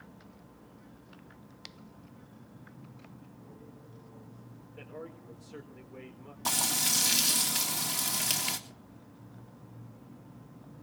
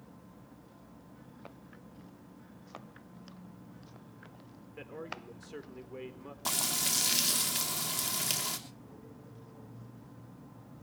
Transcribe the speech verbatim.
That argument certainly weighed much.